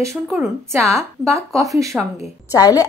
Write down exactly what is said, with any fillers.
পরিবেশন করুন চা বা কফির সঙ্গে। চাইলে